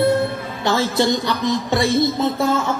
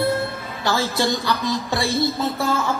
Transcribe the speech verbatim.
đòi chân ấp prey bằng to ấp